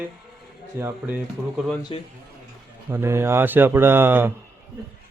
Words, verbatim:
જે આપણે પૂરું કરવાનું છે. અને આ છે આપણા